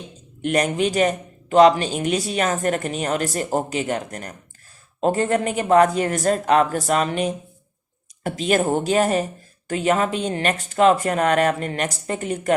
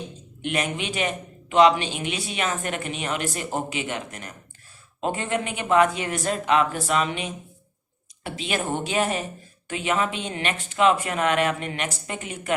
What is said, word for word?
Language है तो आपने इंग्लिश ही यहाँ से रखनी है और इसे ओके कर देना है। ओके करने के बाद ये विज़िट आपके सामने अपीयर हो गया है। तो यहाँ पे ये नेक्स्ट का ऑप्शन आ रहा है, आपने नेक्स्ट पे क्लिक कर